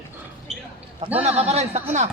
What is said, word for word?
Takbo na, Papa Renz, takbo na.